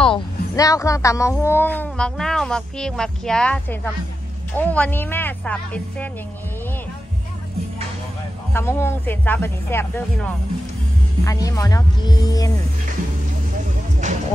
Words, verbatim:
แนวเครื่องตำมะฮุ่งมักนาวมักพริกมักเขียเส้นสับโอ้วันนี้แม่สับเป็นเส้นอย่างนี้ตำมะฮุ่งเส้นสับแบบนี้แซ่บเด้อพี่น้องอันนี้หมอแนวกิน